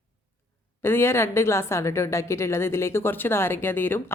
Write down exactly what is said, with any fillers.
ഇത് ഞാൻ രണ്ട് ഗ്ലാസ്സാണ് കേട്ടോ ഉണ്ടാക്കിയിട്ടുള്ളത്. ഇതിലേക്ക് കുറച്ച് നാരങ്ങ നീരും